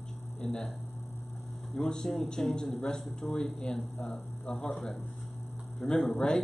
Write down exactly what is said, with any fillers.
in that. You won't see any change in the respiratory and uh, uh, heart rate. Remember, Ray